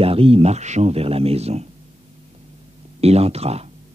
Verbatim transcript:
Harry marchant vers la maison. Il entra.